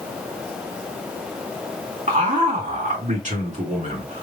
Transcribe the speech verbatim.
Ah, returned the woman,